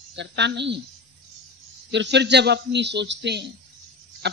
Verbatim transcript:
करता नहीं। फिर फिर जब अपनी सोचते हैं